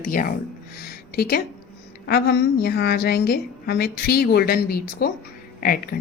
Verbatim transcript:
दिया। ठीक है, अब हम यहाँ आ जाएंगे, हमें थ्री गोल्डन बीड्स को ऐड करना।